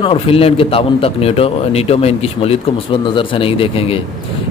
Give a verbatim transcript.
और फिनलैंड के ताउन तक नीटो नीटो में इनकी शमूलियत को मुस्बत नज़र से नहीं देखेंगे।